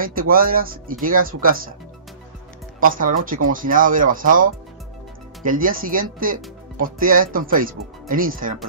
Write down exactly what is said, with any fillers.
veinte cuadras y llega a su casa. Pasa la noche como si nada hubiera pasado y al día siguiente postea esto en Facebook, en Instagram, perdón.